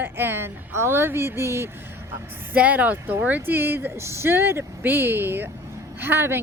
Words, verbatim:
and all of the said authorities should be having